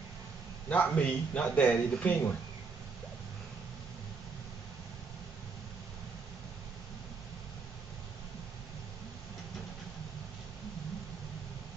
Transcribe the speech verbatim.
Not me, not Daddy, the penguin.